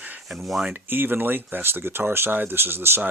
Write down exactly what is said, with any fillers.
and wind evenly. That's the guitar side. This is the side